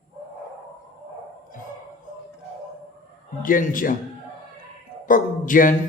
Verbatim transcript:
Diyan siya. Pag diyan,